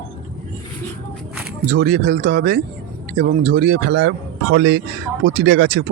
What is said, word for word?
ঝরিয়ে ফেলতে হবে এবং ঝরিয়ে ফেলার ফলে প্রতিটা গাছে